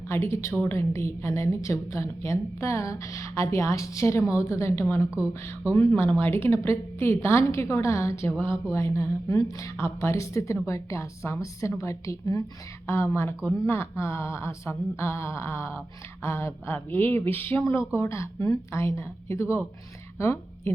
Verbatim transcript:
అడిగి చూడండి అని చెబుతాను. ఎంత అది ఆశ్చర్యం అవుతుందంటే మనకు మనం అడిగిన ప్రతి దానికి కూడా జవాబు ఆయన ఆ పరిస్థితిని బట్టి, ఆ సమస్యను బట్టి, మనకున్న సం ఏ విషయంలో కూడా ఆయన ఇదిగో